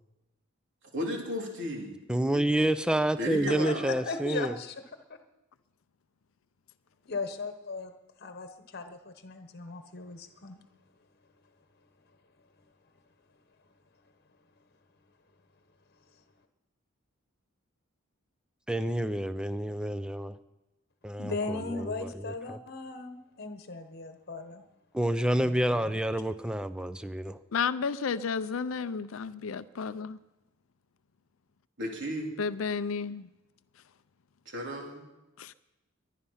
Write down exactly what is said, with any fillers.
خودت گفتی ما یه ساعت اینجا نشستیم. یاشار با حواس کله پاچه نمیتونه مافیا بازی کنه. بنی بیار بنی بیار جمعه بنی وایس دادم نمیتونه بیاد بالا. موجانو بیار آریا رو بکنه بازی بیرون. من بهش اجازه نمیدم بیاد بالا. به کی؟ به بنی. چرا؟